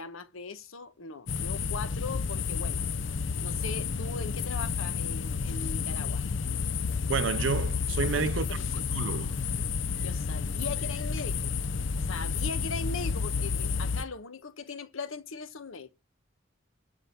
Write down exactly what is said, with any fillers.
más de eso, no. Yo cuatro porque, bueno, no sé, ¿tú en qué trabajas en, en Nicaragua? Bueno, yo soy médico traumatólogo. Yo sabía que erais médico. Sabía que erais médico porque acá los únicos que tienen plata en Chile son médicos.